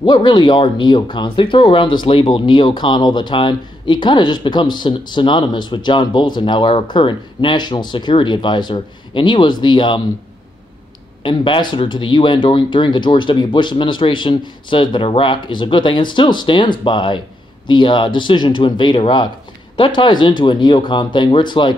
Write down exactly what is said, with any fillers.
What really are neocons? They throw around this label neocon all the time. It kind of just becomes syn synonymous with John Bolton, now our current national security advisor. And he was the um, ambassador to the U N during, during the George W. Bush administration, said that Iraq is a good thing, and still stands by the uh, decision to invade Iraq. That ties into a neocon thing where it's like,